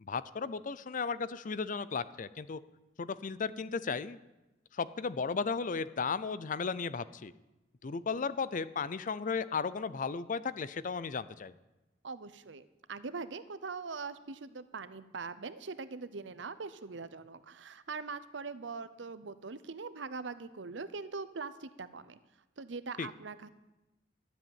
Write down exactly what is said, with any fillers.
ভাঁজ করা বোতল শুনে আমার কাছে সুবিধাজনক লাগছে, কিন্তু ছোট ফিল্টার কিনতে চাই। সবথেকে বড় বাধা হলো এর দাম ও ঝামেলা নিয়ে ভাবছি। দূরপাল্লার পথে পানি সংগ্রহে আরো কোনো ভালো উপায় থাকলে সেটাও আমি জানতে চাই। অবশ্যই। আগেভাগে কোথাও আ বিশুদ্ধ পানি পাবেন সেটা কিন্তু জেনে নেওয়া বেশ সুবিধাজনক। আর মাঝ পরে বত বোতল কিনে ভাগাভাগি করলেও কিন্তু প্লাস্টিকটা কমে। তো যেটা ঠিক। আপনার কাছে